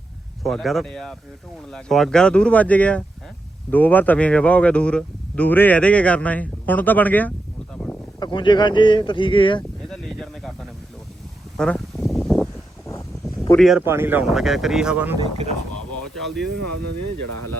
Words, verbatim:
ਸੁਆਗਾ ਤਾਂ ਸੁਆਗਾ ਤਾਂ ਦੂਰ ਵੱਜ ਗਿਆ ਦੋ ਵਾਰ ਤਵੀਆਂ ਗਿਆ ਹੋ ਗਿਆ ਦੂਰ ਦੂਰੇ ਇਹਦੇ ਕੀ ਕਰਨਾ ਇਹ ਹੁਣ ਤਾਂ ਬਣ ਗਿਆ ਹੁਣ ਤਾਂ ਬਣ ਗਿਆ ਗੁੰਜੇ ਖਾਂਜੇ ਤਾਂ ਠੀਕ ਹੈ ਇਹ ਤਾਂ ਲੇਜ਼ਰ ਨੇ ਕਰਤਾ ਨੇ ਪਰ ਪੂਰੀ ਯਾਰ ਪਾਣੀ ਲਾਉਣ ਦਾ ਕਿਆ ਕਰੀ ਹਵਾ ਨੂੰ ਦੇਖ ਕੇ ਤਾਂ ਹਵਾ ਬਹੁਤ ਚੱਲਦੀ ਇਹਦੇ ਨਾਲ ਨਾਲ ਦੀਆਂ ਜੜਾਂ ਹਲਾ